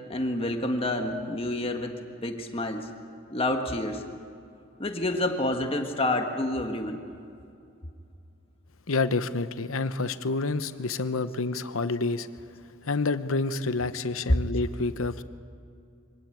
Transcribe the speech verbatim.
and welcome the new year with big smiles, loud cheers, which gives a positive start to everyone. Yeah, definitely. And for students, December brings holidays and that brings relaxation, late wake ups,